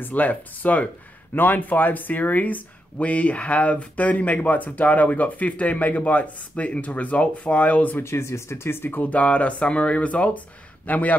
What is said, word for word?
left. So nine five series, we have thirty megabytes of data. We got fifteen megabytes split into result files, which is your statistical data summary results. And we have